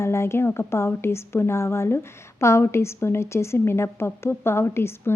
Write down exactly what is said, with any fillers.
అలాగే ఒక పావు టీ స్పూన్ ఆవాలు, పావు టీ స్పూన్ వచ్చేసి మినప్పప్పు, పావు టీ స్పూన్